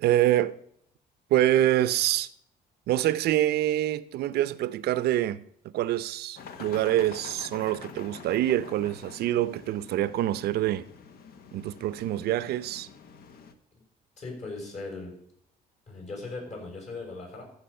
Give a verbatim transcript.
Eh, pues no sé si tú me empiezas a platicar de, de cuáles lugares son a los que te gusta ir, cuáles has ido, qué te gustaría conocer de en tus próximos viajes. Sí, pues el, yo soy de, bueno, yo soy de Guadalajara.